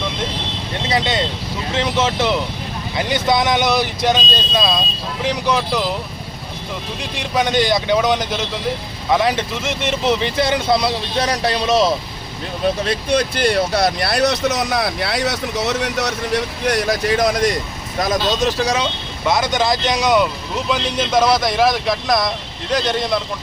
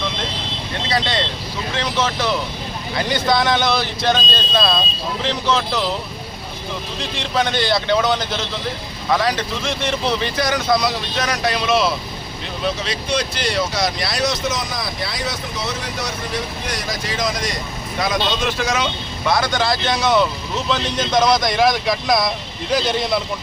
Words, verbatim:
ఎందుకంటే సుప్రీంకోర్టు అన్ని స్థానాలు ఇచ్చారని చేసిన సుప్రీంకోర్టు తుది తీర్పు అనేది అక్కడ ఇవ్వడం అనేది జరుగుతుంది. అలాంటి తుది తీర్పు విచారణ సమ విచారణ టైంలో ఒక వ్యక్తి వచ్చి ఒక న్యాయ వ్యవస్థలో ఉన్న న్యాయ వ్యవస్థను గౌరవించవలసిన వ్యక్తి ఇలా చేయడం అనేది చాలా దురదృష్టకరం. భారత రాజ్యాంగం రూపొందించిన తర్వాత ఇలాంటి ఘటన ఇదే జరిగింది అనుకుంటున్నాను.